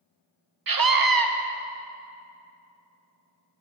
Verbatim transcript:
(no speech)